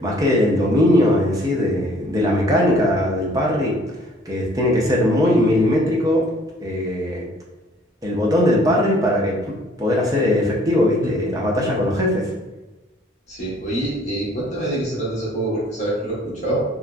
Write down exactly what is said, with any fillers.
Más que el dominio en sí de, de la mecánica del parry, que tiene que ser muy milimétrico, eh, el botón del parry para que poder hacer efectivo, ¿viste? Las batallas con los jefes. Sí, oye, eh, cuéntame de qué se trata ese juego porque sabes que lo he escuchado.